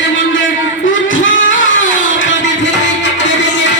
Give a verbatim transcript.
(no speech)